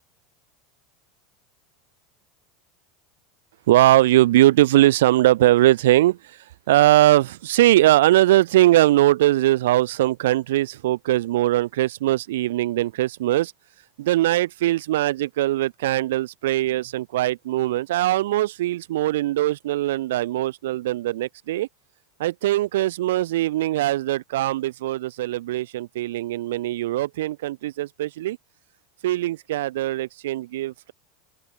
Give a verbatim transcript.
Wow, you beautifully summed up everything. Uh, see, uh, another thing I've noticed is how some countries focus more on Christmas evening than Christmas. The night feels magical with candles, prayers, and quiet moments. I almost feels more emotional and emotional than the next day. I think Christmas evening has that calm before the celebration feeling in many European countries, especially. Feelings gather, exchange gifts,